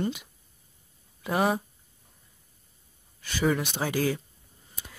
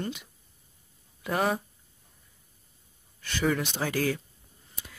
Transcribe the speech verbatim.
Und da schönes drei D.